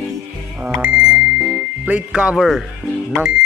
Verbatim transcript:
uh, plate cover ng